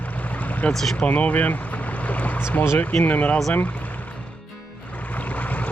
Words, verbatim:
jacyś panowie, więc może innym razem.